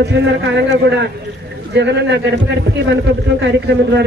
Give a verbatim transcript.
సంవత్సరంన్నర కాలంగా కూడా జగనన్న గడప గడపకి మన ప్రభుత్వం కార్యక్రమం ద్వారా